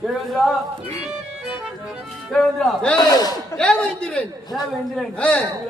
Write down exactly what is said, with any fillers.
Devendra Devendra Devendran Devendran